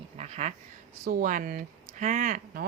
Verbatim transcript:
นะคะส่วนห้าเนาะ